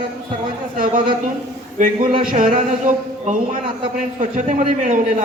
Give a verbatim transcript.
सर्वांच्या सहभागातून वेंगुर्ला शहरानं जो बहुमान आतापर्यंत स्वच्छतेमध्ये मिळवलेला